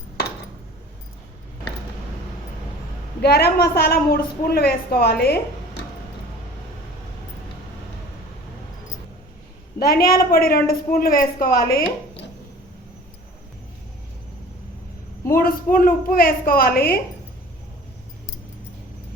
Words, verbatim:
గరం మసాలా మూడు స్పూన్లు వేసుకోవాలి. ధనియాల పొడి రెండు స్పూన్లు వేసుకోవాలి. మూడు స్పూన్లు ఉప్పు వేసుకోవాలి.